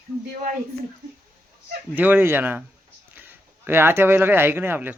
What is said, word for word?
दिवाळी दिवाळी जा ना काही आत्या बाईला काही आहे का नाही आपल्या